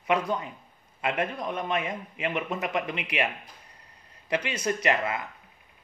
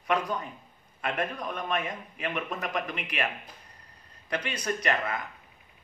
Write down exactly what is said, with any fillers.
fardhu ain. Ada juga ulama yang yang berpendapat demikian. Tapi secara